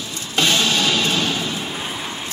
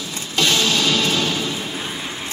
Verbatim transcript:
(no speech)